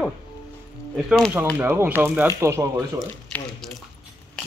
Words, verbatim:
Esto era un salón de algo, un salón de actos o algo de eso, ¿eh? Puede ser.